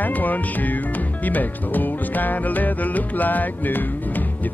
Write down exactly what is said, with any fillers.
And one shoe, he makes the oldest kind of leather look like new.